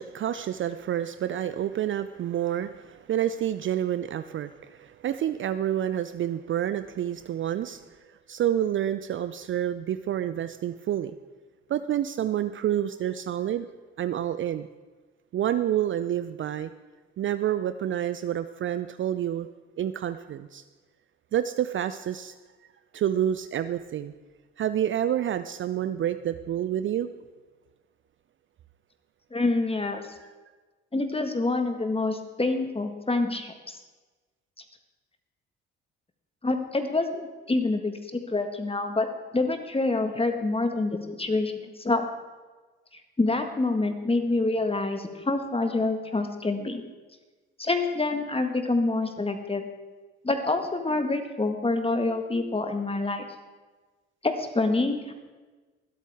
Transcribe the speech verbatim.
cautious at first, but I open up more when I see genuine effort. I think everyone has been burned at least once, so we learn to observe before investing fully. But when someone proves they're solid, I'm all in. One rule I live by: never weaponize what a friend told you in confidence. That's the fastest to lose everything. Have you ever had someone break that rule with you? Mm, yes, and it was one of the most painful friendships. But it wasn't even a big secret, you know, but the betrayal hurt more than the situation itself. That moment made me realize how fragile trust can be. Since then, I've become more selective, but also more grateful for loyal people in my life. It's funny